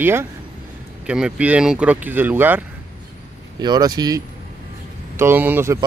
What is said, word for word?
que me piden un croquis del lugar y ahora sí todo el mundo se